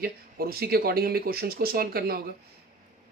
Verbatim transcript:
ठीक है, और उसी के अकॉर्डिंग हमें क्वेश्चंस को सॉल्व करना होगा।